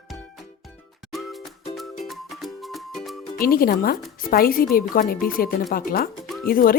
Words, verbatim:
இன்றைக்கி நம்ம spicy baby corn எப்படி சேர்த்துன்னு பார்க்கலாம். இது ஒரு